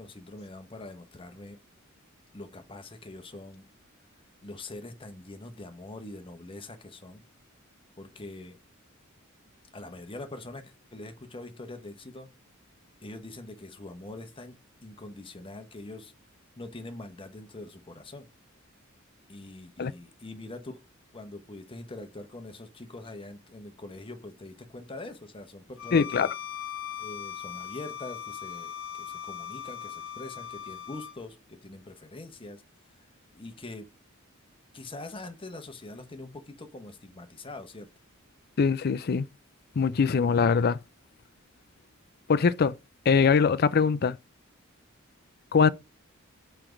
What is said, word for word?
con síndrome de Down para demostrarme lo capaces que ellos son, los seres tan llenos de amor y de nobleza que son, porque a la mayoría de las personas que les he escuchado historias de éxito, ellos dicen de que su amor es tan incondicional que ellos no tienen maldad dentro de su corazón. Y, y, y mira tú, cuando pudiste interactuar con esos chicos allá en, en el colegio, pues te diste cuenta de eso. O sea, son personas sí, claro. que eh, son abiertas, que se, que se comunican, que se expresan, que tienen gustos, que tienen preferencias, y que quizás antes la sociedad los tenía un poquito como estigmatizados, ¿cierto? Sí, sí, sí. Muchísimo, la verdad. Por cierto, eh, Gabriel, otra pregunta. ¿Cuán-